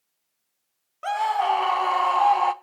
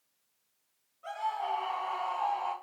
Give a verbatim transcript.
(no speech)